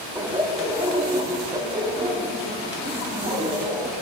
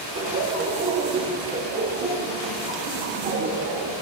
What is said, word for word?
(no speech)